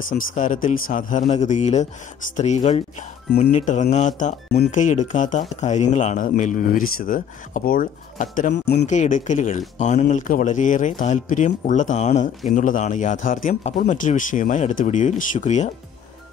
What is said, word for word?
സംസ്കാരത്തിൽ സാധാരണഗതിയിൽ സ്ത്രീകൾ മുന്നിട്ടിറങ്ങാത്ത മുൻകൈയെടുക്കാത്ത കാര്യങ്ങളാണ് മേൽ വിവരിച്ചത്. അപ്പോൾ അത്തരം മുൻകൈയെടുക്കലുകൾ ആണുങ്ങൾക്ക് വളരെയേറെ താല്പര്യം ഉള്ളതാണ് എന്നുള്ളതാണ് യാഥാർത്ഥ്യം. അപ്പോൾ മറ്റൊരു വിഷയവുമായി അടുത്ത വീഡിയോയിൽ. ശുക്രിയ.